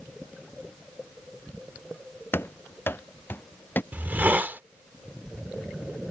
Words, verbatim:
(no speech)